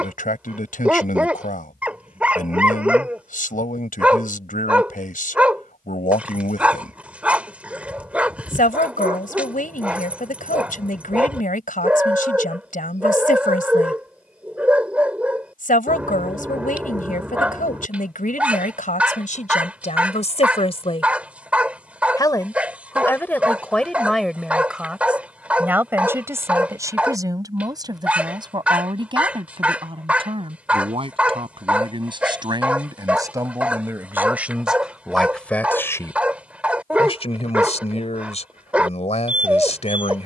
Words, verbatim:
attracted attention in the crowd, and men, slowing to his dreary pace, were walking with him. Several girls were waiting here for the coach, and they greeted Mary Cox when she jumped down vociferously. Several girls were waiting here for the coach, and they greeted Mary Cox when she jumped down vociferously. Helen, who evidently quite admired Mary Cox, now ventured to say that she presumed most of the girls were already gathered for the autumn term. The white-topped wagons strained and stumbled in their exertions like fat sheep, questioned him with sneers, and laughed at his stammering